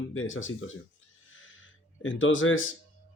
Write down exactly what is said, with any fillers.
de esa situación. Entonces,